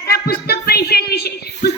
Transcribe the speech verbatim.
पुस्तक परीक्षण विषय